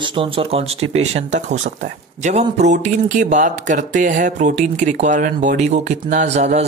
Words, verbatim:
Stones और constipation तक हो सकता है। जब हम प्रोटीन की बात करते हैं, प्रोटीन की रिक्वायरमेंट बॉडी को कितना ज्यादा